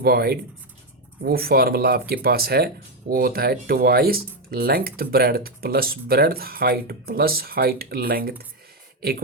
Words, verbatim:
void वो formula आपके पास है वो होता है twice length breadth plus breadth height plus height length